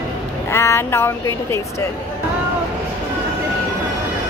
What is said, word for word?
And now I'm going to taste it.